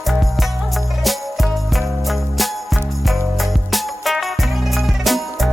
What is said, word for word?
(no speech)